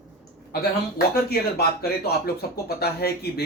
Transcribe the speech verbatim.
अगर हम वॉकर की अगर बात करें तो आप लोग सबको पता है कि